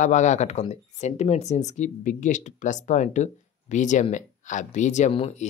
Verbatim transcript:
బాగా ఆకట్టుకుంది. Sentiment సీన్స్కి biggest plus point బీజిఎంఏ. ఆ బీజిఎం ఈ